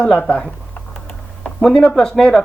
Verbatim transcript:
कहलाता है। ಮುಂದಿನ ಪ್ರಶ್ನೆ